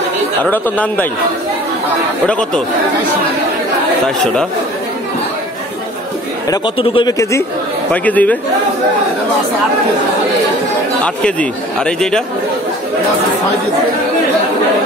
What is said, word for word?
আর ওটা তো নান্দাই, ওটা কত? চারশো না? এটা কতটুকু হইবে কেজি? কয় কেজি হইবে? আট কেজি। আর এই যে এটা